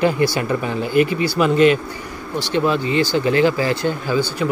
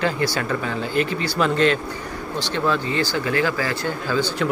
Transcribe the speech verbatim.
ये centre panel है, एक ही पीस बन गए। उसके बाद ये इसका गले का पैच है, हैवेल्स